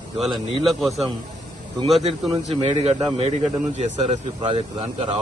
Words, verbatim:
ఇవాళ నీళ్ల కోసం తుంగతుర్తి నుంచి మేడిగడ్డ, మేడిగడ్డ నుంచి ఎస్ఆర్ఎస్పీ ప్రాజెక్టు దానికి